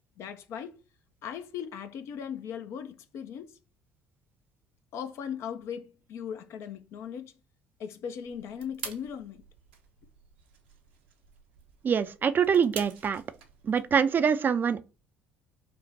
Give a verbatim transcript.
That's why I feel attitude and real world experience often outweigh pure academic knowledge, especially in dynamic environment. Yes, I totally get that. But consider someone